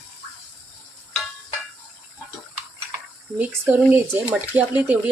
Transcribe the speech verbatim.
Mix करून घ्यायचे. मटकी आपली तेवढी